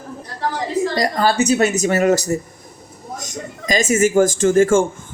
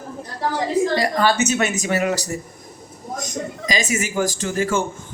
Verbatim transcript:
हाथ नीचे भाई नीचे भाई लक्ष्य दे। एस इज इक्वल्स टू देखो